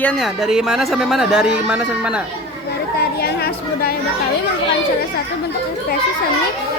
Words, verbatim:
Tariannya dari mana sampai mana? Dari mana sampai mana? Dari tarian khas budaya Betawi merupakan salah satu bentuk ekspresi seni